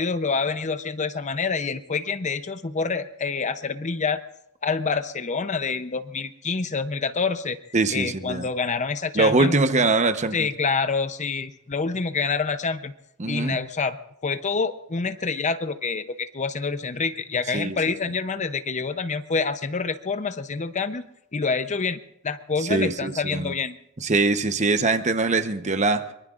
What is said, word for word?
lo ha venido haciendo de esa manera y él fue quien de hecho supo re- eh, hacer brillar al Barcelona del dos mil quince, dos mil catorce, Sí, sí, eh, sí, cuando ya. ganaron esa Los Champions. últimos que ganaron la Sí, Champions. claro, sí, lo último que ganaron la Champions. Y, Ujú. na- o sea, fue todo un estrellato lo que, lo que estuvo haciendo Luis Enrique. Y acá en el Sí, Paris sí. Saint-Germain, desde que llegó, también fue haciendo reformas, haciendo cambios y lo ha hecho bien. Las cosas le Sí, están sí, sí. saliendo bien. Sí, sí, sí, esa gente no se le sintió la,